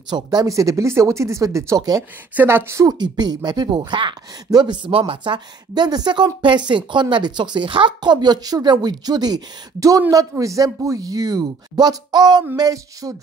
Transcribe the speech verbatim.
talk. That means say they believe say wetin this way they talk, eh? Say na true e be, my people. Ha! No be small matter. Then the second person come now they talk say, how come your children with Judy do not resemble you, but all May's children